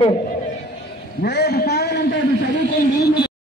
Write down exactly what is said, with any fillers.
ఏ విషయాలంటే అది చదువుకొని